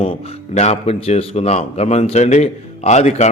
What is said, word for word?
జ్ఞాపకం చేసుకుందాం. గమనించండి, ఆది